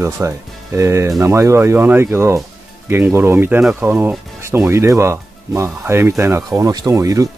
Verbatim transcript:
ください。えー、名前は言わないけど、源五郎みたいな顔の人もいれば、まあ、ハエみたいな顔の人もいる。